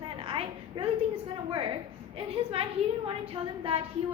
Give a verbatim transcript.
and I really think it's gonna work. In his mind, he didn't want to tell them that he